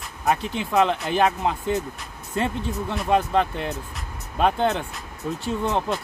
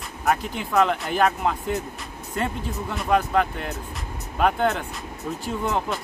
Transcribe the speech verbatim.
Aqui quem fala é Iago Macedo, sempre divulgando vários bateras. Bateras, eu tive uma oportunidade